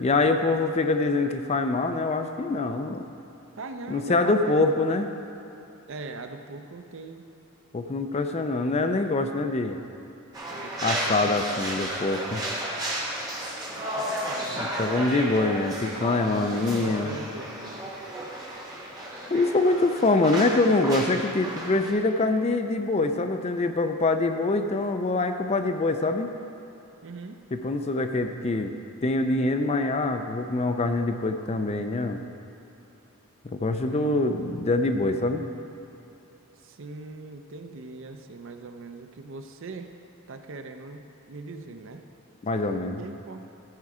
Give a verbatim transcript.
E aí o povo fica dizendo que faz mal, né? Eu acho que não. Faz não. Não sei a do porco, né? É, a do porco não tem. Porco não presta não, né? Eu nem gosto, né, de assado assim do porco. Então vamos de boa, né? Picanha, maminha. Isso é muito fome, mano. Não é que eu não gosto, é que tipo, eu prefiro carne de, de boi, sabe? Eu tenho de preocupar de boi, então eu vou lá e comprar de boi, sabe? Uhum. Tipo, eu não sou daquele que tem o dinheiro, mas ah, vou comer uma carne de boi também, né? Eu gosto do de, de boi, sabe? Sim, entendi, assim, mais ou menos o que você tá querendo me dizer, né? Mais ou menos.